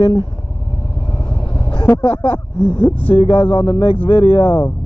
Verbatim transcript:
See you guys on the next video.